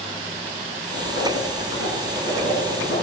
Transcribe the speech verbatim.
(no speech)